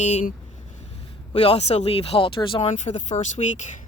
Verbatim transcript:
We also leave halters on for the first week